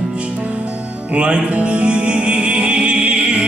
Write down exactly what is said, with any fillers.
like me.